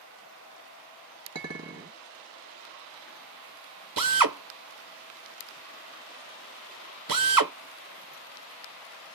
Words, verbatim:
(no speech)